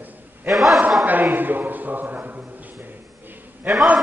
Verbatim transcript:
É mais uma carência de outras pessoas na vida do cristianismo. É mais